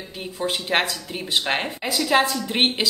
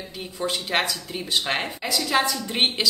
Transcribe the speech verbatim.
die ik voor situatie drie beschrijf. En situatie drie is